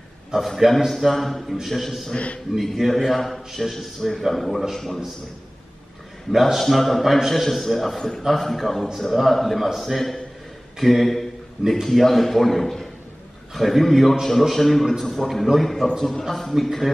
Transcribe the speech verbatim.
אפגניסטן עם שש עשרה, ניגריה שש עשרה ואנגולה שמונה עשרה. מאז שנת אלפיים ושש עשרה אפריקה הוצרה למעשה כנקייה מפוליו. חייבים להיות שלוש שנים רצופות ללא התפרצות אף מקרה